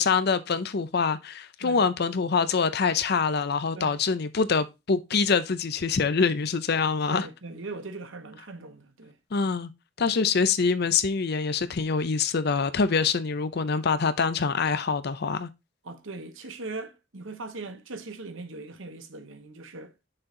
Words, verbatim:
商的本土化中文本土化做得太差了，然后导对。致你不得不逼着自己去学日语，是这样吗？对对，因为我对这个还是蛮看重的，对。嗯，但是学习一门新语言也是挺有意思的，特别是你如果能把它当成爱好的话。哦，对，其实你会发现这其实里面有一个很有意思的原因，就是